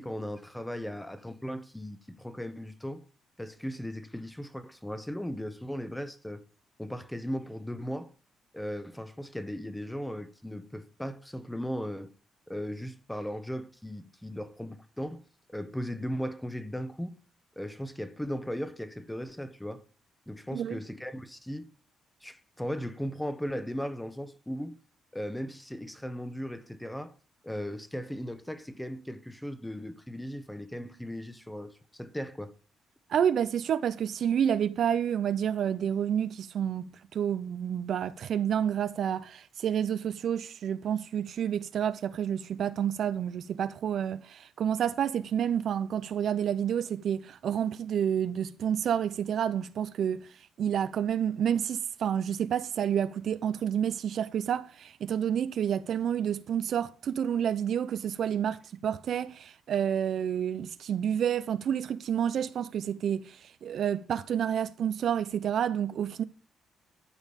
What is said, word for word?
quand on a un travail à, à temps plein qui, qui prend quand même du temps, parce que c'est des expéditions, je crois, qui sont assez longues. Souvent, l'Everest, euh, on part quasiment pour deux mois. Euh, Enfin, je pense qu'il y a des, il y a des gens euh, qui ne peuvent pas tout simplement, euh, euh, juste par leur job qui, qui leur prend beaucoup de temps, euh, poser deux mois de congé d'un coup. Euh, je pense qu'il y a peu d'employeurs qui accepteraient ça, tu vois. Donc, je pense que Oui. c'est quand même aussi. je- enfin, en fait, je comprends un peu la démarche dans le sens où, euh, même si c'est extrêmement dur, et cetera, euh, ce qu'a fait Inoxtag, c'est quand même quelque chose de, de privilégié. Enfin, il est quand même privilégié sur, euh, sur cette terre, quoi. Ah oui, bah c'est sûr, parce que si lui, il n'avait pas eu, on va dire, euh, des revenus qui sont plutôt bah, très bien grâce à ses réseaux sociaux, je pense YouTube, et cetera, parce qu'après, je le suis pas tant que ça, donc je sais pas trop euh, comment ça se passe. Et puis même, enfin, quand tu regardais la vidéo, c'était rempli de, de sponsors, et cetera. Donc je pense que il a quand même, même si, enfin, je sais pas si ça lui a coûté, entre guillemets, si cher que ça, étant donné qu'il y a tellement eu de sponsors tout au long de la vidéo, que ce soit les marques qui portaient, euh, ce qu'ils buvaient, enfin tous les trucs qu'ils mangeaient, je pense que c'était euh, partenariat sponsor, et cetera. Donc au final,